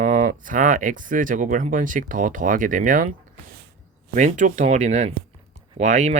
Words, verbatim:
어, 사 엑스 제곱을 한 번씩 더 더하게 되면 왼쪽 덩어리는 y